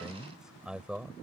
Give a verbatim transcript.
things, I thought.